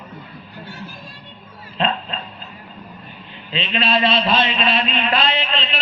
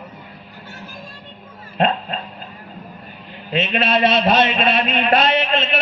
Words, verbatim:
एक राजा था एक रानी था एक